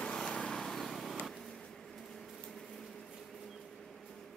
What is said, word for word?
(no speech)